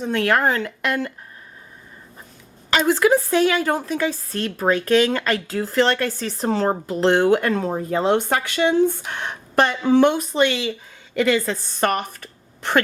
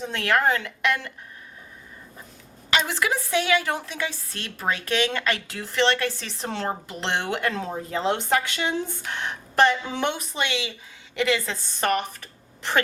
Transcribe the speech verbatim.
in the yarn, and I was gonna say I don't think I see breaking. I do feel like I see some more blue and more yellow sections, but mostly it is a soft